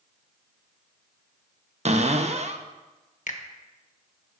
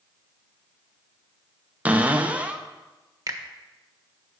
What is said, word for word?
(no speech)